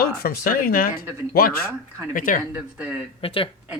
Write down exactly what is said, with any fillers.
From saying that. End of an Watch. Era, kind of right the there. End of the right there.